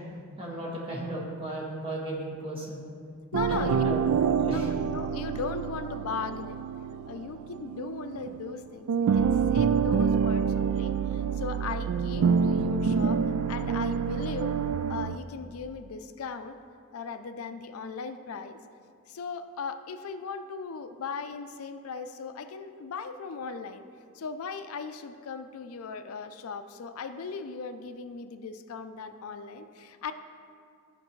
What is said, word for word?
I'm not a kind of bar- bargaining person. No, no, you, no, no, you don't want to bargain. Uh, you can do only those things. You can say those words only. So I came to your shop, and I believe uh, you can give me discount uh, rather than the online price. So uh, if I want to buy in same price, so I can buy from online. So why I should come to your uh, shop? So I believe you are giving me the discount than online. And